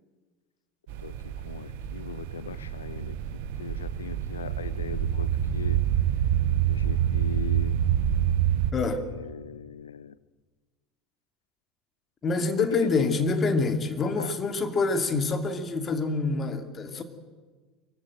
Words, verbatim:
Estou aqui com o arquivo, vou até baixar ele. Eu já tenho aqui a, a ideia do quanto que a gente... Ah. Mas independente, independente. Vamos, vamos supor assim, só para a gente fazer uma... Só